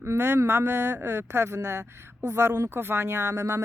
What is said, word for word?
My mamy pewne uwarunkowania, my mamy